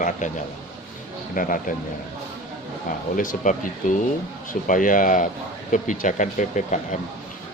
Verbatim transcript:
adanya lah, dengan adanya. Nah, oleh sebab itu supaya kebijakan P P K M